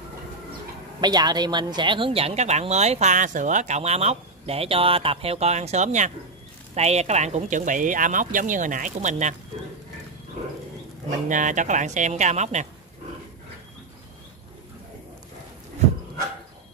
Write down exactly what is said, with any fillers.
Bây giờ thì mình sẽ hướng dẫn các bạn mới pha sữa cộng Amox để cho tập heo con ăn sớm nha. Đây các bạn cũng chuẩn bị Amox giống như hồi nãy của mình nè. Mình cho các bạn xem cái Amox nè.